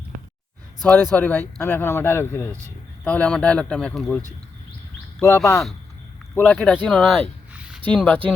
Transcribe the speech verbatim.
Sorry sorry ভাই, আমি এখন আমার ডায়লগ ফিরে যাচ্ছি। তাহলে আমার ডায়লগটা আমি এখন বলছি। পোলা পান পোলা কেটা চিনো নাই? চিন বা চিন